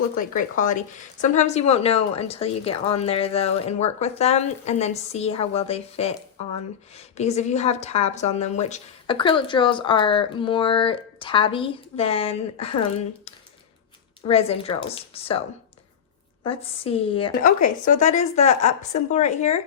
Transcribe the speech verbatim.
look like great quality. Sometimes you won't know until you get on there though and work with them and then see how well they fit on, because if you have tabs on them, which acrylic drills are more tabby than um, resin drills. So let's see. Okay, so that is the up symbol right here.